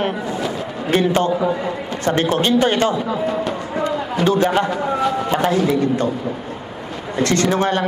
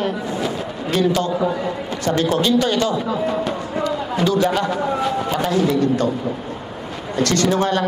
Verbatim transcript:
ginto. Sabi ko, ginto ito. Duda ka, baka hindi ginto. Nagsisinungalang